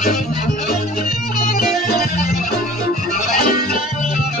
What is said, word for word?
(no speech)